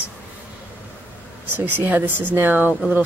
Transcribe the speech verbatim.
So you see how this is now a little